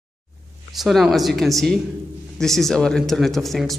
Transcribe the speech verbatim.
So now, as you can see, this is our Internet of Things